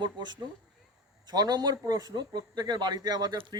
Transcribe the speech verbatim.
প্রশ্ন ছ নম্বর প্রশ্ন, প্রত্যেকের বাড়িতে আমাদের ফ্রি